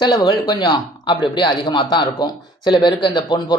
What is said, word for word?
செலவுகள் கொஞ்சம் அப்படி இப்படி அதிகமாக தான் இருக்கும். சில பேருக்கு இந்த பொன்பொருள்